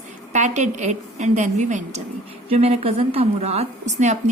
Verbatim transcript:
patted it, and then we went away. जो मेरा cousin था मुराद, उसने अपनी